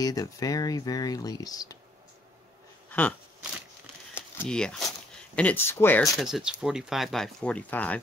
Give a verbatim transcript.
At the very, very least. Huh. Yeah. And it's square because it's forty-five by forty-five.